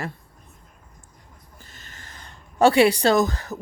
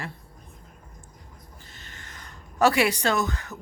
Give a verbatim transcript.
Okay, so